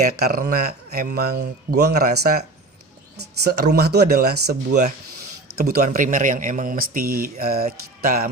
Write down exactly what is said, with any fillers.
Ya karena emang gue ngerasa rumah tuh adalah sebuah kebutuhan primer yang emang mesti uh, kita